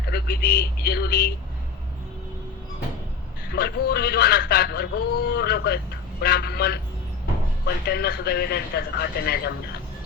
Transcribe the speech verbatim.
ऋग्वेदी यजुर्वेदी भरपूर विद्वान असतात, भरपूर लोक आहेत ब्राह्मण, पण त्यांना सुद्धा वेदांताचं खातं नाही जमलं.